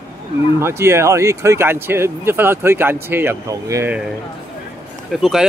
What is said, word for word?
唔知啊，可能啲區間車，唔知分開區間車又唔同嘅。你估計咧？